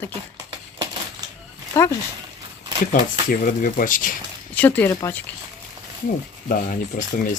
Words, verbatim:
таких. Так же ж? пятнадцать евро две пачки. Четыре пачки. Ну, да, они просто вместе.